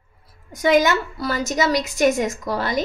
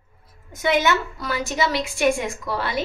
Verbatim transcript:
So ఇలా మంచిగా mix చేసేసుకోవాలి.